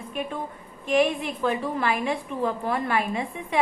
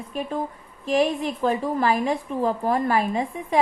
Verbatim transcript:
के to, k is equal to minus two upon minus seven.